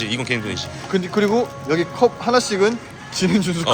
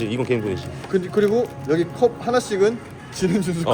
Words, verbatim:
이건 개인 돈이지. 근데 그리고 여기 컵 하나씩은 진행 준수.